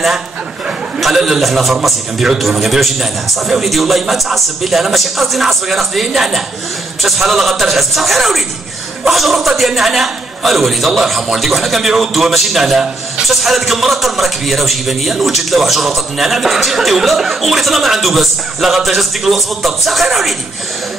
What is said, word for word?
قال له لا احنا فارماسي كنبيعوا الدواء ما كنبيعوش النعناع. صافي يا وليدي والله ما تعصب بالله انا ماشي قصدي نعصبك انا قصدي النعناع. مشى سبحان الله غترجع صافي خير يا وليدي واحد الرطه ديال النعناع. قال الوالد الله يرحم والديك وحنا كنبيعوا الدواء ماشي النعناع. مشى شحال هذيك المراه قال المراه كبيره وشيبانيه وجدت لها واحد الرطه النعناع ملي تجي نعطيهم لها ومريتنا ما عنده باس لا غتجلس ديك الوقت بالضبط. صافي خير يا وليدي